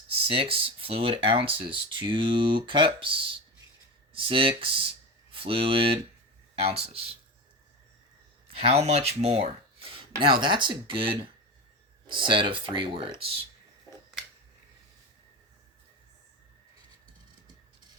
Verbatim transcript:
six fluid ounces, two cups, six fluid ounces. How much more? Now, that's a good set of three words.